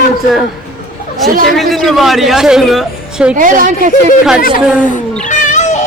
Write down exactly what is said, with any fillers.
Çekebildin mi bari ya şunu? Çektim. Kaçtım.